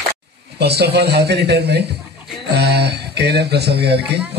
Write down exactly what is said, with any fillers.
First of all happy retirement KLN Prasad గారికి.